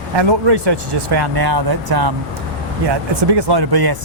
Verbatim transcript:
And what research has just found now that um, yeah, it's the biggest load of B S